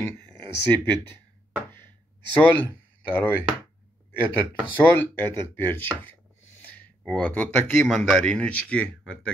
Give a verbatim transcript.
сыпет соль, второй этот соль, этот перчик. Вот, вот такие мандариночки, вот такие.